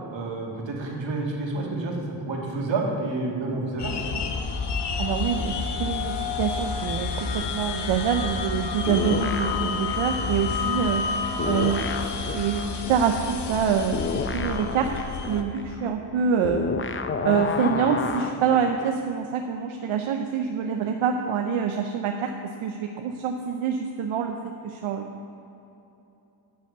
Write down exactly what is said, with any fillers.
euh, peut-être réduire l'éducation, est-ce que déjà ça, ça pourrait être faisable et même envisageable? Alors oui, c'est une situation qui est complètement envisageable de d'adopter des écoles, mais aussi euh, euh, faire à ça euh, les cartes, parce que je suis un peu euh, euh, feignante. Si je suis pas dans la même pièce que mon sac au moment où je fais l'achat, je sais que je me lèverai pas pour aller euh, chercher ma carte parce que je vais conscientiser justement le fait que je suis en